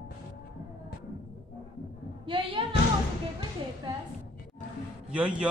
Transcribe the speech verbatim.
Ya iya nang mau kayak gue bebas. Ya iya.